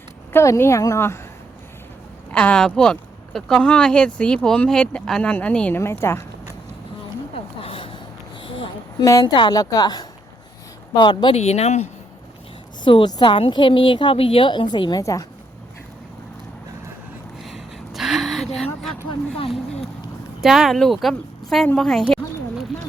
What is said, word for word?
ก็เอิ้นอีหยังเนาะอ่าพวกก็ห่อเฮ็ดสีผมเฮ็ดอันนั้นอันนี้นะแม่จ้ะอ๋อมันเก่าสาวแม่นจ้ะแล้วก็ปอดบ่ดีนำสูตรสารเคมีเข้าไปเยอะจังซี่แม่จ้ะแสดงว่าพักผ่อนไม่ได้นี่จ้าลูกกับแฟนบ่ให้เฮ็ด